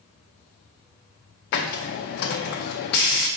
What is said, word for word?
(no speech)